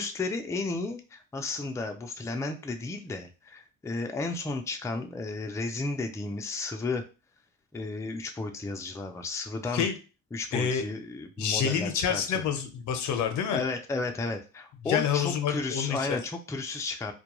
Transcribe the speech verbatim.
üstleri en iyi aslında bu filamentle değil de e, en son çıkan e, rezin dediğimiz sıvı e, üç boyutlu yazıcılar var. Sıvıdan şey, üç boyutlu e, jelin içerisine bas, basıyorlar değil mi? Evet, evet, evet. O Gel çok pürüzsüz, aynen çok pürüzsüz çıkarttı.